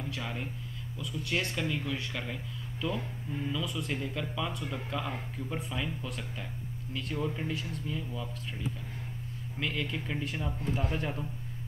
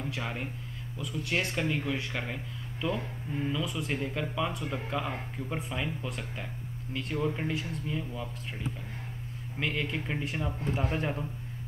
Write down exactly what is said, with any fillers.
हम चाह रहे हैं, उसको चेस करने की कोशिश कर रहे हैं, तो नौ सौ से लेकर पाँच सौ तक का आपके ऊपर फ़ाइन हो सकता है। नीचे और कंडीशंस भी हैं, वो आप स्टडी करें। मैं एक एक कंडीशन आपको बताता जाता हूँ